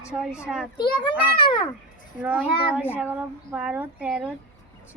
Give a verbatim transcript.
ছয় সাত আট নয় দশ এগারো বারো তেরো